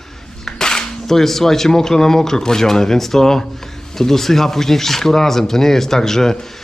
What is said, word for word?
To jest, słuchajcie, mokro na mokro kładzione, więc to, to dosycha później wszystko razem. To nie jest tak, że